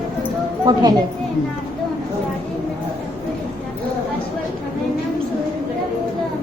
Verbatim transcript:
मोठ्याने